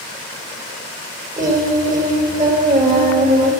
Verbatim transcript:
Thank you.